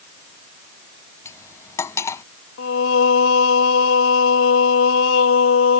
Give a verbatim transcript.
(no speech)